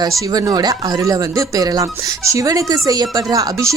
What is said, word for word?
சிவனோட அருளை வந்து பெறலாம். சிவனுக்கு செய்யப்படுற அபிஷேகம்